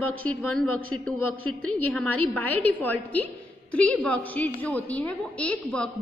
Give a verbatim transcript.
worksheet one, worksheet to, worksheet three, ये हमारी by default की थ्री वर्कशीट जो होती हैं वो एक वर्क